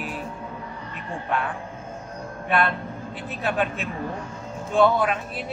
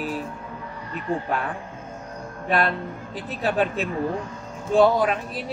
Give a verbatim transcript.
di Kupang, dan ketika bertemu dua orang ini